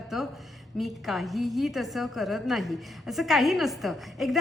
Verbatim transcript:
मी काहीही तसं करत नाही, असं काही नसतं. एकदा